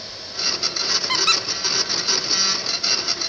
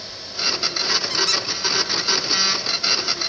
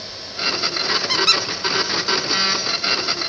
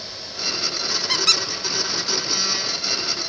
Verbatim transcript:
(no speech)